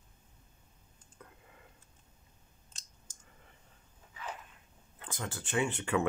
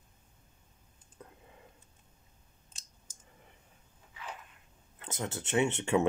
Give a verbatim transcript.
So to change the combination